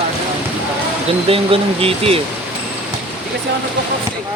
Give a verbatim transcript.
Ganda yung ganung G T eh. Hindi kasi ako nagpo-post eh.